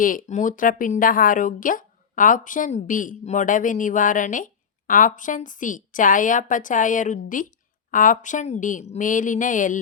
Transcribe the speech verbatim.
A ಮೂತ್ರಪಿಂಡ ಆರೋಗ್ಯ, option B ಮೊಡವೆ ನಿವಾರಣೆ, ಆಪ್ಷನ್ ಸಿ ಚಯಾಪಚಯ ವೃದ್ಧಿ, ಆಪ್ಷನ್ ಡಿ ಮೇಲಿನ ಎಲ್ಲ.